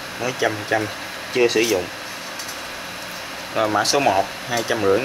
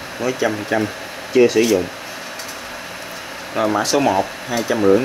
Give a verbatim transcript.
mới trăm phần trăm chưa sử dụng. Rồi mã số một hai trăm rưỡi